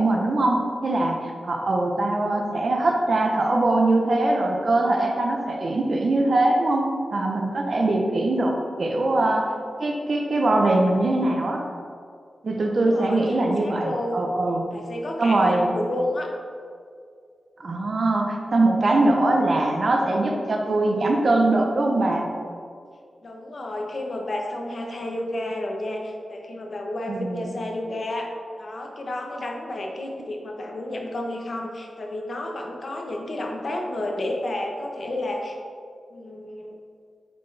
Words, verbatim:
mình, đúng hông? Hay là, ờ, ừ, tao, ơ, sẽ hít ra thở vô như thế rồi cơ thể tao nó sẽ uyển chuyển như thế, đúng hông? Ờ, mình có thể điều khiển được, kiểu, ơ, cái cái cái body mình như thế nào á, thì tụi Đúng tui sẽ rồi, nghĩ là chính như xác vậy. Ừ, luôn, ừ. là sẽ có Xong cảm rồi nhận được luôn á. Ờ, xong một cái nữa là nó sẽ giúp cho tui giảm cân được, đúng hông bà? Đúng rồi, khi mà bà xong Hatha yoga rồi nha, và khi mà bà qua Ừm. Vinyasa yoga á, đó, cái đó mới đánh vào cái việc mà bà muốn giảm cân hay không. Tại vì nó vẫn có những cái động tác mà để bà có thể là, ừm